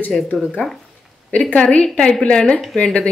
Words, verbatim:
ചേർത്ത് കൊടുക്കാം. ഒരു കറി ടൈപ്പിലാണ് വേണ്ടത്.